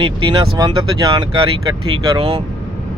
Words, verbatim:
ਨੀਤੀ ਨਾਲ ਸੰਬੰਧਿਤ ਜਾਣਕਾਰੀ ਇਕੱਠੀ ਕਰੋ